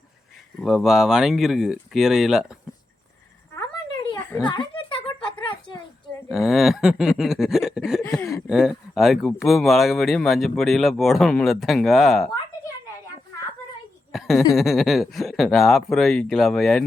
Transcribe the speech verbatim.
வணங்கிருக்கு கீரையில. அதுக்கு உப்பு மிளகு பொடி மஞ்சள் பொடியெல்லாம் போடணும்ல தங்கா. நாற்பது ரூபாய்க்கு விற்கலாமா?